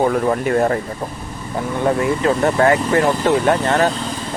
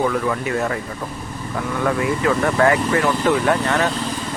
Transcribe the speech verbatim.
ഉള്ളൊരു വണ്ടി വേറെ ഇല്ല കേട്ടോ. കാരണം നല്ല വെയിറ്റ് ഉണ്ട്, ബാക്ക് പെയിൻ ഒട്ടുമില്ല. ഞാൻ